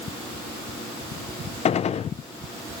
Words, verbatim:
(no speech)